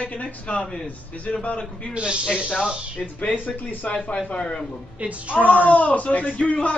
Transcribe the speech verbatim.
Tekken X COM is? Is it about a computer that's X'd out? It's basically Sci-Fi Fire Emblem. It's Tron. Oh, so it's X like Yu Yu Hakusho.